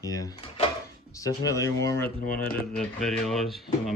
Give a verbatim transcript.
Yeah, it's definitely warmer than when I did the videos.